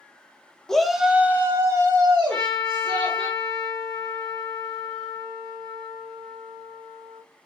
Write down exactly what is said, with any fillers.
(no speech)